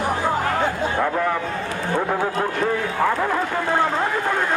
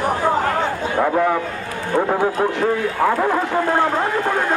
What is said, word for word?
আমরা উপভোগ করছি আবুল হাসান বনাম রাজু বলে